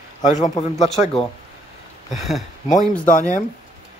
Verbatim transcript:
Ale już Wam powiem dlaczego. Moim zdaniem